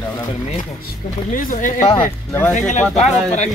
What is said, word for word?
Con permiso. Con permiso, eh, este, le voy a decir cuánto para que